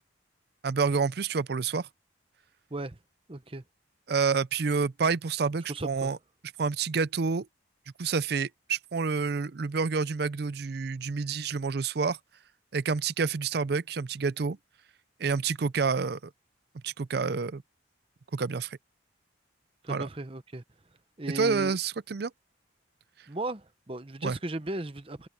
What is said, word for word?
Un burger en plus, tu vois, pour le soir. Ouais, ok. Euh, puis euh, pareil pour Starbucks, je Trop sympa. prends, je prends un petit gâteau. Du coup, ça fait, je prends le, le burger du McDo du, du midi, je le mange au soir, avec un petit café du Starbucks, un petit gâteau et un petit coca, euh, un petit coca, euh, coca bien frais. T'as bien Voilà. fait, ok. Et toi, euh, Et c'est quoi que t'aimes bien? moi, bon, je veux dire Ouais. ce que j'aime bien, je veux- après